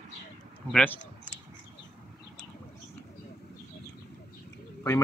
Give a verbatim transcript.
Breast.